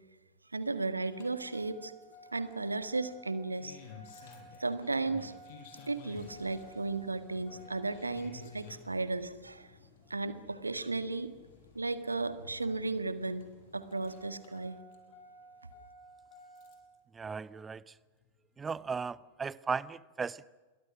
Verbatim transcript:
and the variety of shapes and colors is endless. Damn sad. Sometimes Feel it looks sunlight. like flowing curtains, other times Hands like up. spiders, and occasionally like a shimmering ribbon across the sky. Yeah, you're right. You know, uh, I find it fascinating